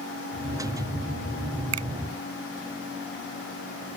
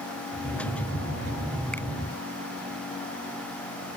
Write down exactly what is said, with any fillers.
(no speech)